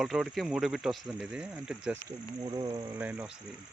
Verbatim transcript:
రోడ్కి మూడో బిట్ వస్తుందండి ఇది, అంటే జస్ట్ మూడో లైన్లో వస్తుంది.